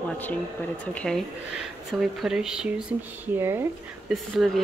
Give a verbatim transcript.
watching, but it's okay. So we put our shoes in here. This is Olivia's